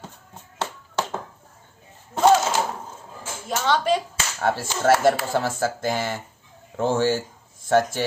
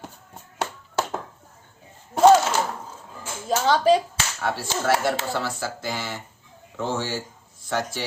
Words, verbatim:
यहाँ पे आप स्ट्राइकर को समझ सकते हैं, रोहित, सचिन।